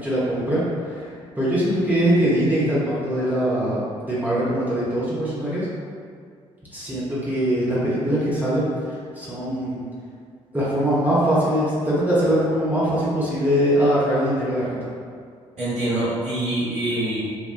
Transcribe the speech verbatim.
ce la compra. Pero yo siento que desde que Disney está armando de, la, de Marvel como tal de todos sus personajes, siento que las películas que salen son las formas más fáciles, tratan de hacer la forma más fácil posible de agarrar el dinero de la gente. Entiendo. Y, y